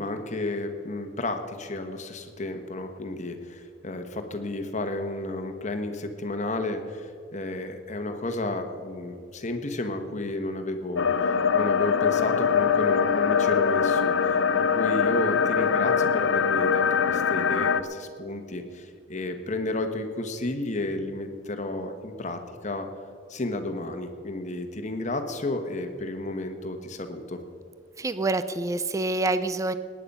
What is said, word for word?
ma anche, mhmm, pratici allo stesso tempo, no, quindi, ehm, il fatto di fare un un planning settimanale, ehm, è una cosa, mhmm, semplice ma a cui non avevo non avevo pensato, comunque non non mi c'ero messo. Per cui io ti ringrazio per avermi dato queste idee, questi spunti e prenderò i tuoi consigli e li metterò in pratica sin da domani. Quindi ti ringrazio e per il momento ti saluto. Figurati, e se hai bisogno